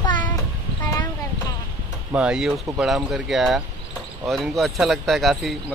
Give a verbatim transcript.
प्रणाम करके आया। माँ ये उसको प्रणाम करके आया और इनको अच्छा लगता है काफ़ी।